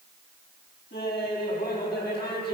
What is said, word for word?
Se